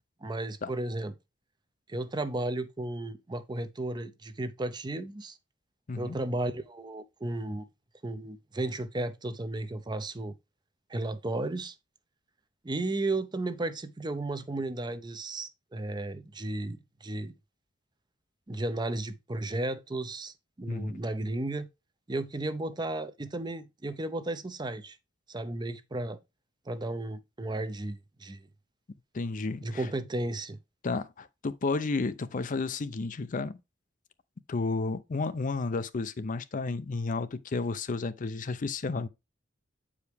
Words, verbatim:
Mas, Tá. por exemplo, eu trabalho com uma corretora de criptoativos, eu Uhum. trabalho com, com venture capital também, que eu faço relatórios, e eu também participo de algumas comunidades é, de, de, de análise de projetos no- Uhum. na gringa, e eu queria botar, e também eu queria botar isso no site, sabe, meio que para para dar um, um ar de, de, Entendi. de competência. Tá. Tu pode, tu pode fazer o seguinte, cara. Tu, uma, uma das coisas que mais está em, em alta que é você usar a inteligência artificial.